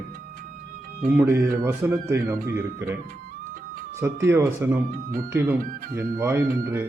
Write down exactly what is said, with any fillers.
உம்முடைய வசனத்தை நம்பியிருக்கிறேன். சத்திய வசனம் முற்றிலும் என் வாய் நின்று